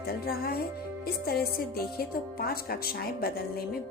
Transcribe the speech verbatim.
बदल रहा है। इस तरह से देखें तो पांच कक्षाएं बदलने में